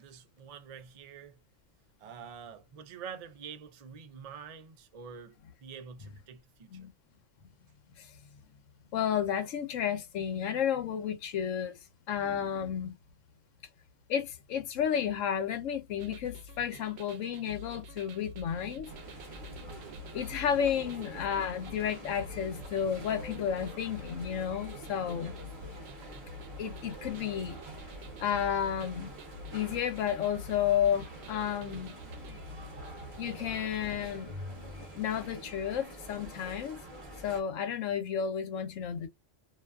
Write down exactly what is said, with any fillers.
this one right here. Uh, would you rather be able to read minds or be able to predict the future? Well, that's interesting. I don't know what we choose. Um, it's it's really hard. Let me think because, for example, being able to read minds, it's having uh, direct access to what people are thinking. You know, so it it could be um, easier, but also um, you can know the truth sometimes. So I don't know if you always want to know the